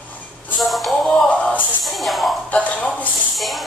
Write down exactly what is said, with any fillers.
Zagotovo se strinjamo, da trenutni sistem